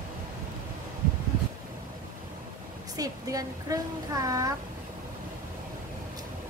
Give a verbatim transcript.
สิบเดือนครึ่งครับ